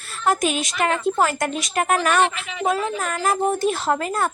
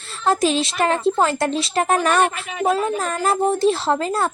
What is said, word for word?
আর তিরিশ টাকা কি পঁয়তাল্লিশ টাকা নাও। বললো না না বৌদি হবে না,